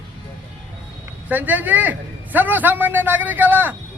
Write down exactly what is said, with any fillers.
संजयजी, सर्वसामान्य नागरिकाला